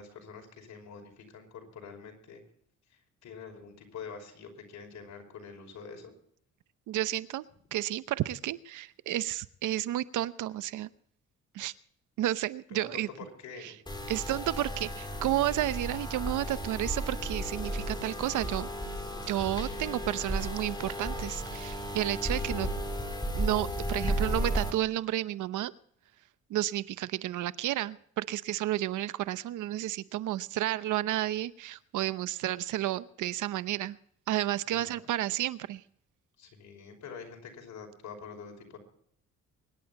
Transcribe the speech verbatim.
Las personas que se modifican corporalmente tienen algún tipo de vacío que quieren llenar con el uso de eso. Yo siento que sí, porque es que es, es muy tonto, o sea, no sé, yo... Pero tonto, ¿por qué? Es tonto porque, ¿cómo vas a decir, ay, yo me voy a tatuar esto porque significa tal cosa? Yo, yo tengo personas muy importantes y el hecho de que no, no, por ejemplo, no me tatúe el nombre de mi mamá, no significa que yo no la quiera, porque es que eso lo llevo en el corazón, no necesito mostrarlo a nadie o demostrárselo de esa manera. Además que va a ser para siempre. Sí, pero hay gente que se tatúa por otro tipo